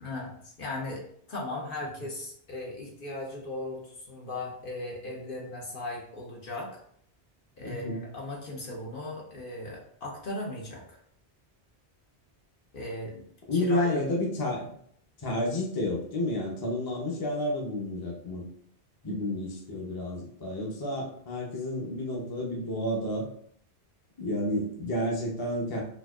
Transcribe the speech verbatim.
Evet, yani tamam herkes e, ihtiyacı doğrultusunda e, evlerine sahip olacak. Hı E, hı. Ama kimse bunu e, aktaramayacak. E, Ama yani ya kirayı da bir ter- tercih de yok değil mi? Yani tanımlanmış yerlerde bulunacak mı gibi mi işliyor birazcık daha? Yoksa herkesin bir noktada bir doğada yani gerçekten